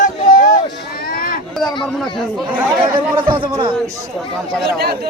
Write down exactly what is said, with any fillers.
আমার মনে হয়